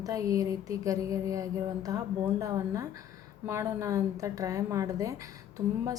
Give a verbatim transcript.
ಈ ರೀತಿ ಗರಿ ಗರಿಯಾಗಿರುವಂತಹ ಬೋಂಡವನ್ನು ಮಾಡೋಣ ಅಂತ ಟ್ರೈ ಮಾಡಿದೆ. ತುಂಬ